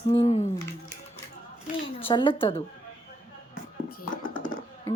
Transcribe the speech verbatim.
ನಿನ್ ಚಲ್ಲತ್ತದು